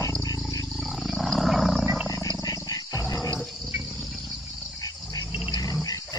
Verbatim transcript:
(no speech)